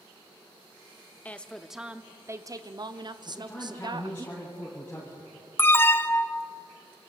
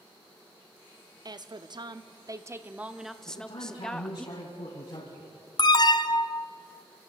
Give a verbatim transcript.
As for the time, they've taken long enough to smoke a cigar.